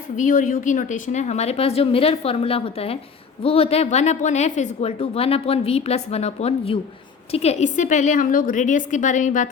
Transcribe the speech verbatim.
We और you की notation है, हमारे पास जो मिरर फॉर्मूला होता है वो होता है one upon F is equal to one upon we plus one upon you. ठीक है, इससे पहले हम लोग रेडियस के बारे में बात